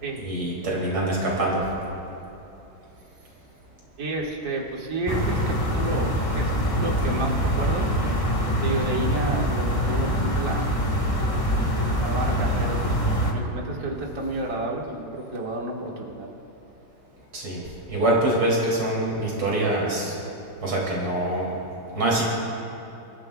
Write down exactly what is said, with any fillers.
y terminan escapando. Y este, pues sí, es, es, es lo que más me acuerdo. De ahí la, la, la marca, me comentas que ahorita está muy agradable, creo que le voy a dar una oportunidad. Sí, igual pues ves que son historias, o sea que no, no es